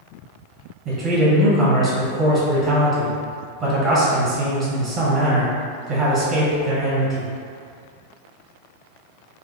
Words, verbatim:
They treated newcomers with coarse brutality, but Augustine seems in some manner to have escaped their enmity.